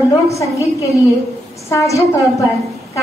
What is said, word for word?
लोक संगीत के लिए साझा तौर पर